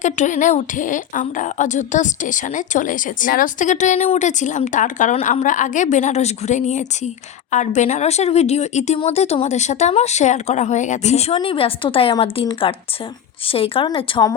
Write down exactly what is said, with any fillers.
ট্রেনে উঠে আমরা অযোধ্যা স্টেশনে চলে এসেছি। বেনারস থেকে ট্রেনে উঠেছিলাম তার কারণ আমরা আগে বেনারস ঘুরে নিয়েছি, আর বেনারসের ভিডিও ইতিমধ্যে তোমাদের সাথে আমার শেয়ার করা হয়ে গেছে। ভীষণই ব্যস্ততায় আমার দিন কাটছে, সেই কারণে ছ